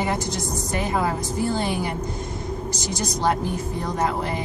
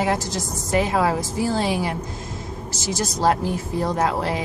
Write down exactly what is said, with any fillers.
I got to just say how I was feeling, and she just let me feel that way.